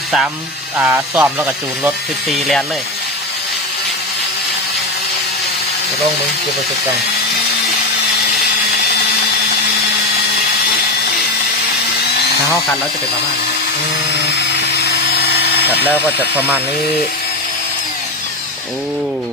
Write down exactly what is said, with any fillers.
สามอ่าซ่อมแล้วก็จูนรถสิบสี่แลนเลยจะลองมึงจะประสบการณ์ถ้าเข้าคันแล้วจะเป็นประมาณนี้ขัดแล้วก็จะประมาณนี้โอ้